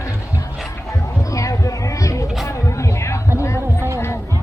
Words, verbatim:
อันนี้ก็ต้องใส่อะไร